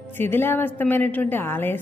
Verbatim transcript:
శిథిలావస్థమైనటువంటి ఆలయ